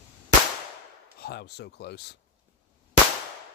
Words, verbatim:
Oh, that was so close.